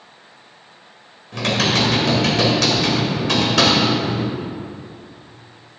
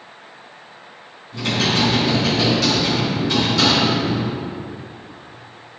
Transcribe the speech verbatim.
(no speech)